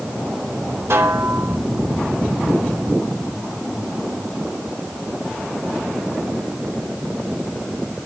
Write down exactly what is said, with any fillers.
(no speech)